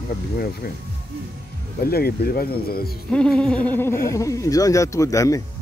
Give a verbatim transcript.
Bisogna freno. Sbagliare che beve non sa. Bisogna già troppo da me.